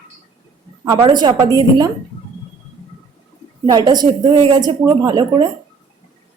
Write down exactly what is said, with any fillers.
আবারও চাপা দিয়ে দিলাম। ডালটা সেদ্ধ হয়ে গেছে পুরো ভালো করে।